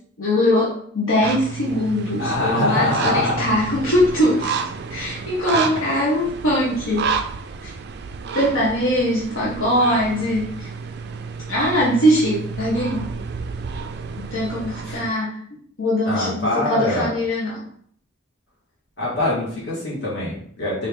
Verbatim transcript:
Demorou dez segundos pro meu celular desconectar o Bluetooth e colocar um funk. Sertanejo, pagode. Ah, desisti. Larguei mão. Não tem como ficar mudando Ah, tipo, por causa da para. família, não. Ah, para, não fica assim também. É,